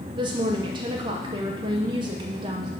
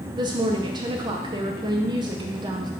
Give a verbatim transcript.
This morning at ten o'clock they were playing music in the downstairs.